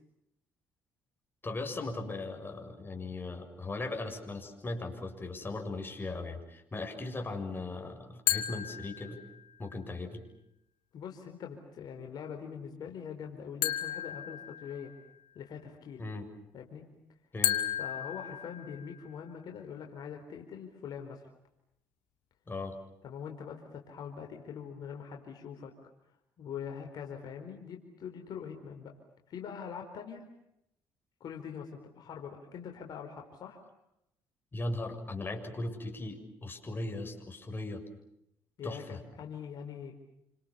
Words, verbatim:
طب يا اسطى، ما طب آه، يعني آه، هو لعبه، انا س- انا سمعت عن فورتنايت بس انا برضه ماليش فيها قوي يعني. ما احكي لي طبعا هيتمان ثلاثة كده، ممكن تعجبني. بص انت بت يعني اللعبه دي بالنسبه لي هي جامده قوي، ليه؟ عشان بحب الالعاب الاستراتيجيه اللي فيها تفكير، امم. فاهمني؟ اوكي. فهو حرفيا بيرميك في مهمه كده، يقول لك انا عايزك تقتل فلان مثلا. اه. تمام، وانت بقى تفضل تحاول بقى تقتله من غير ما حد يشوفك، وهكذا، فاهمني؟ دي دي طرق هيتمان بقى. في بقى العاب تانية، كول اوف ديوتي مثلا بتبقى حرب بقى، انت بتحب العاب الحرب صح؟ يا نهار، انا لعبت كول اوف ديوتي اسطوريه يا اسطى، اسطوريه. يا تحفه. كانت اني يعني